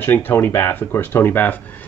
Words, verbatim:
Tony Bath, of course, Tony Bath